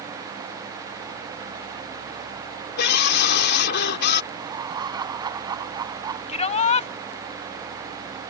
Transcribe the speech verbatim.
Get off!